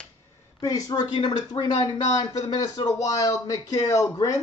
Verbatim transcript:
Base rookie number to three ninety-nine for the Minnesota Wild, Mikhail Grin.